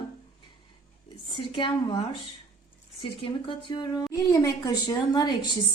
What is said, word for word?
Sirkem var. Sirkemi katıyorum. bir yemek kaşığı nar ekşisi.